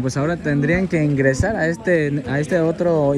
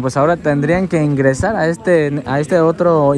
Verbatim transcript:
Pues ahora tendrían que ingresar a este, a este otro